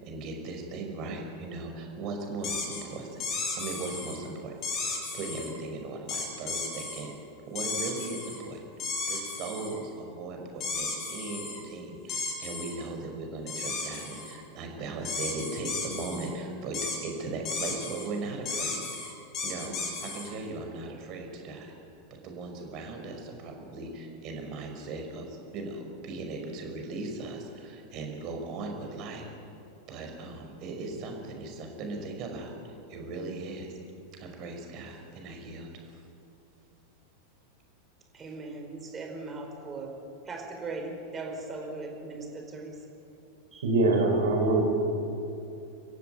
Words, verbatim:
and get this thing right, you know. What's most important? I mean, what's most important? Putting everything in order, like first, second. What really is important? The souls are more important than anything. And we know that we're going to trust God. Like Bella said, it takes a moment for it to get to that place where we're not afraid. You know, I can tell you I'm not afraid to die. But the ones around us are probably in a mindset of, you know, being able to release us and go on with life. But um, it is something, it's something to think about. It really is. I praise God and I yield. Amen. You said a mouthful. Pastor Grady, that was so good, Minister Teresa. Yeah, um,